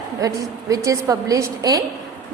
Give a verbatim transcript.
which is published in